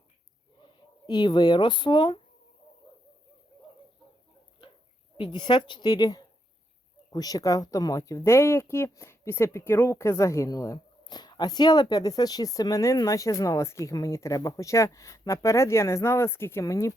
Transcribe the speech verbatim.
і виросло п'ятдесят чотири кущика томатів. Деякі після пікіровки загинули. А сіяла п'ятдесят шість семенин, наче знала, скільки мені треба. Хоча наперед я не знала, скільки мені